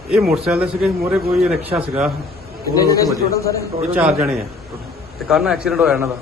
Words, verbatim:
ਇਹ ਮੋਟਰਸਾਈਕਲ ਸੀਗੇ, ਮੋਰੇ ਕੋਈ ਰਿਕਸ਼ਾ ਸੀਗਾ। ਉਹ ਚਾਰ ਜਣੇ ਆ। ਤੇ ਕੱਲ ਐਕਸੀਡੈਂਟ ਹੋਇਆ ਇਹਨਾਂ ਦਾ।